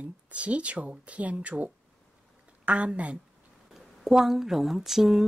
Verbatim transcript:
祈求天主。阿们。光荣经。